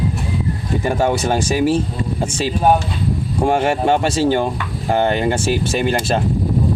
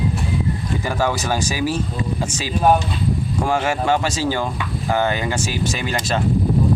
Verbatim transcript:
May tinatawag silang semi at safe. Kung mapapansin nyo, uh, hanggang safe, semi lang siya.